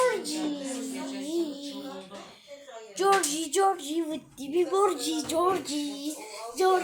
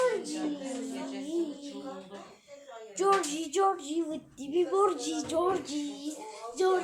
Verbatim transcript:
Georgie, Georgie with the Georgie, Georgie, Georgie.